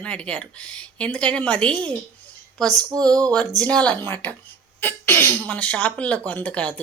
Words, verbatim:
అని అడిగారు. ఎందుకంటే మాది పసుపు ఒరిజినల్ అన్నమాట, మన షాపుల్లో కొంద కాదు.